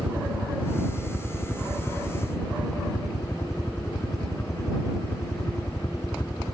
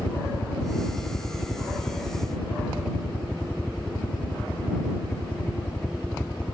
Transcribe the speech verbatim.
(no speech)